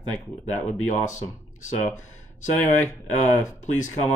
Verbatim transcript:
I think that would be awesome. So, so anyway, uh, please come